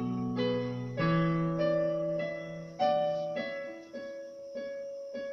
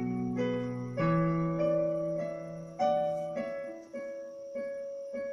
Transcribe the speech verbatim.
(no speech)